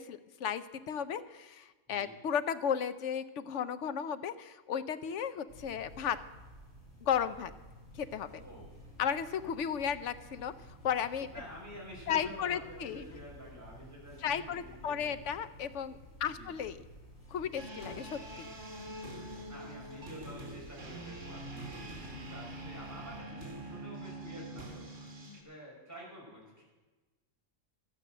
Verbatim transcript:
Slice দিতে হবে। এক জি। পুরোটা গলে যে একটু ঘন, ঘন হবে ওইটা দিয়ে হচ্ছে ভাত, গরম ভাত খেতে হবে। ও আমার কাছে খুবই উইয়ার্ড লাগছিল। পরে আমি এটা হ্যাঁ, আমি আমি ট্রাই শুনেও আমার করেছি কাছে উইয়ার্ড লাগলো। আমি যেটা ট্রাই চিন্তা করেছি করলাম পরে এটা এবং আসলেই খুবই টেস্টি লাগে সত্যি। না আমি আমি নিজেও তবে চেষ্টা করে দেখলাম। কিন্তু আসলে আমা আমার কাছে শু শুনেও বেশ উইয়ার্ড লাগলো। যে ট্রাই করব।